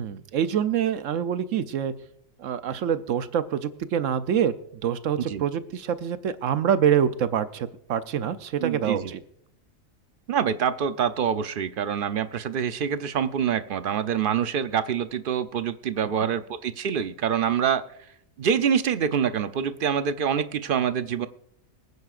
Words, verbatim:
হুম, এইজন্যে আমি বলি কি যে আ আসলে দোষটা প্রযুক্তিকে না দিয়ে দোষটা হচ্ছে জি। প্রযুক্তির সাথে, সাথে আমরা বেড়ে উঠতে পারছে পারছি না উম সেটাকে জি, দেওয়া জি। উচিত। না ভাই তা তো তা তো অবশ্যই। কারণ আমি আপনার সাথে সেক্ষেত্রে সম্পূর্ণ একমত। আমাদের মানুষের গাফিলতি তো প্রযুক্তি ব্যবহারের প্রতি ছিলই। কারণ আমরা যেই জিনিসটাই দেখুন না কেন প্রযুক্তি আমাদেরকে অনেক কিছু আমাদের জীবন